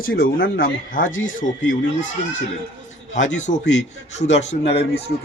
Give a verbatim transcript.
ছিল, ওনার নাম হাজি সফি, উনি মুসলিম ছিলেন। হাজি সফি সুদর্শন নারায়ণ মিশ্র